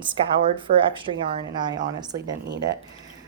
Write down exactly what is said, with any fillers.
scoured for extra yarn, and I honestly didn't need it.